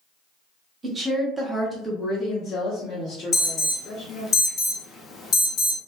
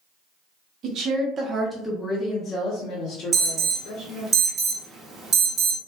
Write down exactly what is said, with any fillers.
It cheered the heart of the worthy and zealous minister by an expression of